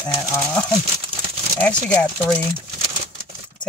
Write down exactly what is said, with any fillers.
And um, I actually got three